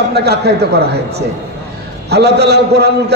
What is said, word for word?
আপনাকে আখ্যায়িত করা হয়েছে। আল্লাহ তাআলা কোরআন